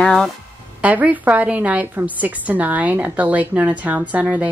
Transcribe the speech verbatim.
out every Friday night from six to nine at the Lake Nona Town Center. They